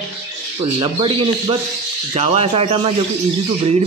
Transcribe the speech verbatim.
तो love bird की निस्बत जावा ऐसा आइटम है जो कि ईजी टू ब्रीड